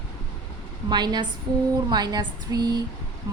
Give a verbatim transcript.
minus four minus three